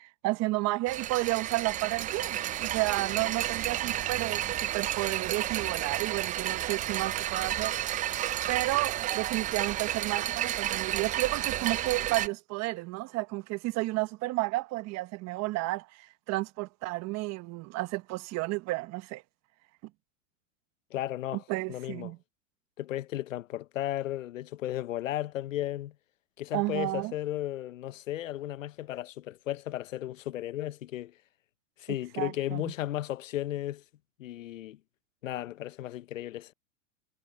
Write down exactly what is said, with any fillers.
haciendo magia y podría usarla para el bien. O sea, no, no tendrías un super, superpoderes ni volar y bueno, yo no sé qué más se puede hacer. Pero definitivamente hacer magia me parece muy divertido porque es como que varios poderes, ¿no? O sea, como que si soy una super maga podría hacerme volar, transportarme, hacer pociones, bueno, no sé. Claro, no, Entonces, lo sí. mismo. Te puedes teletransportar, de hecho puedes volar también. Quizás puedes Ajá, hacer, no sé, alguna magia para super fuerza, para ser un superhéroe. Así que sí, creo que hay exacto. muchas más opciones y nada, me parece más increíble.